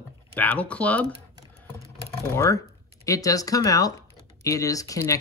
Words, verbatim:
Battle Club, or it does come out. It is connected